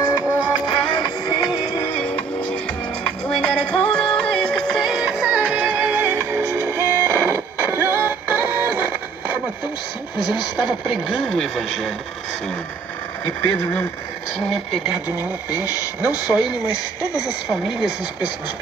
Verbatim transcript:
Tão simples, ele estava pregando o evangelho. Sim. E Pedro não tinha pegado nenhum peixe. Não só ele, mas todas as famílias dos